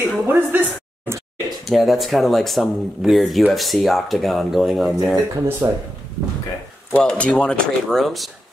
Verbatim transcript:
What is this shit? Yeah, that's kind of like some weird U F C octagon going on there. Come this way. Okay. Well, do you want to trade rooms?